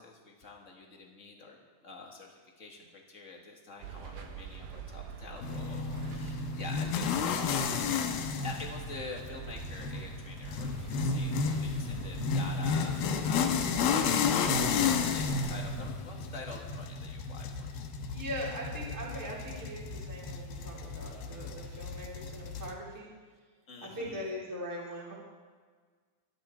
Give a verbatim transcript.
We found that you didn't meet our uh, certification criteria at this time. However, many of our top talent followed. Yeah, I think, uh, it was the filmmaker A I trainer using the data. Um, what's the title of the project that you applied for? Yeah, I think I mean I think it is the same when you talk about the, the filmmaker cinematography. Mm-hmm. I think that is the right one.